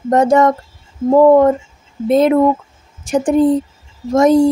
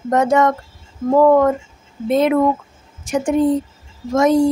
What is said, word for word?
बतख मोर बेडूक छतरी वही